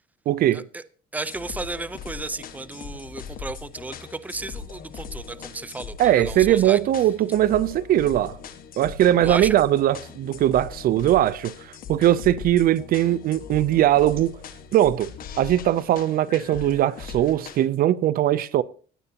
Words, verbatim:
O Eu, quê? eu- eu acho que eu vou fazer a mesma coisa assim quando eu comprar o controle, porque eu preciso do controle, né? Como você falou, pra É, jogar um seria bom Souls-like. tu, tu começar no Sekiro lá. Eu acho que ele é mais Tu acha? amigável do, Dark- do que o Dark Souls, eu acho. Porque o Sekiro, ele tem um, um diálogo. Pronto, a gente tava falando na questão dos Dark Souls, que eles não contam a história.